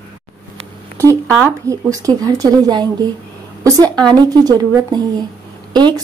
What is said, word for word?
कि आप ही उसके घर चले जाएंगे। उसे आने की जरूरत नहीं है। एक